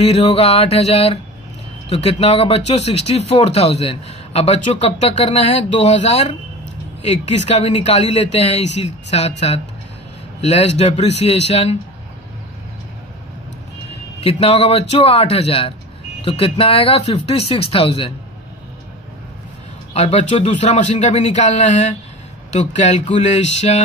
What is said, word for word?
फिर होगा आठ हजार, तो कितना होगा बच्चों सिक्सटी फोर थाउजेंड। अब बच्चों कब तक करना है, दो हजार इक्कीस का भी निकाल ही लेते हैं इसी साथ साथ। लेस डेप्रिसिएशन कितना होगा बच्चों आठ हजार, तो कितना आएगा फिफ्टी सिक्स थाउजेंड। और बच्चों दूसरा मशीन का भी निकालना है, तो कैलकुलेशन